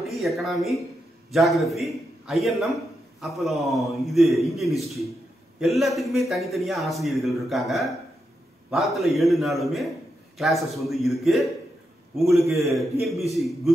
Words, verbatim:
Economy, geography, INM, அப்புறம் இது Indian history எல்லாத்துக்குமே தனித்தனியா ஆசிரியர்கள் இருக்காங்க. வாரத்துல ஏழு நாளுமே கிளாஸஸ் வந்து இருக்கு. உங்களுக்கு டிஎன்பிசி